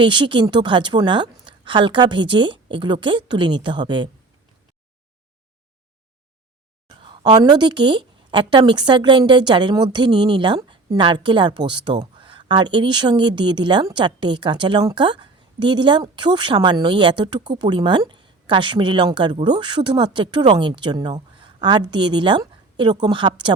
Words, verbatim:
বেশি কিন্তু ভাজবো না, হালকা ভেজে এগুলোকে তুলে নিতে হবে। অন্যদিকে একটা মিক্সার গ্রাইন্ডার জারের মধ্যে নিয়ে নিলাম নারকেল আর পোস্ত, আর এরই সঙ্গে দিয়ে দিলাম চারটে কাঁচা লঙ্কা, দিয়ে দিলাম খুব সামান্যই এতটুকু পরিমাণ কাশ্মীরি লঙ্কার গুঁড়ো শুধুমাত্র একটু রঙের জন্য, আর দিয়ে দিলাম এরকম হাফ চামচ